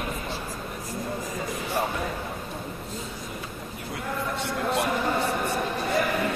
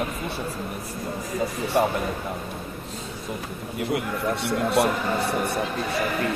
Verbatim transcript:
слушаться, со ставленням там, с такими банками, с